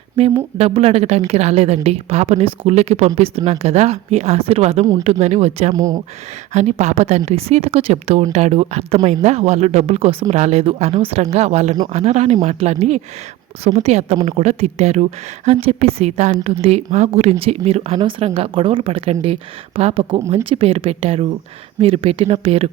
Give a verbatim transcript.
మేము డబ్బులు అడగడానికి రాలేదండి, పాపని స్కూల్లోకి పంపిస్తున్నాం కదా, మీ ఆశీర్వాదం ఉంటుందని వచ్చాము అని పాప తండ్రి సీతకు చెప్తూ ఉంటాడు. అర్థమైందా? వాళ్ళు డబ్బుల కోసం రాలేదు, అనవసరంగా వాళ్ళను అనరాని మాటలని సుమతి అత్తమ్మను కూడా తిట్టారు అని చెప్పి సీత అంటుంది. మా గురించి మీరు అనవసరంగా గొడవలు పడకండి, పాపకు మంచి పేరు పెట్టారు, మీరు పెట్టిన పేరు